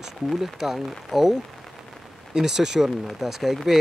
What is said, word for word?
skolegang og institutionerne. Der skal ikke være